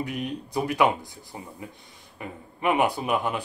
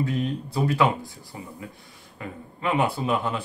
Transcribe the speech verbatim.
ゾンビ、ゾンビタウンですよ、そんなんね。うん、まあまあ、そんな話